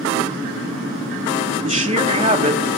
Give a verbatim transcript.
The sheer habit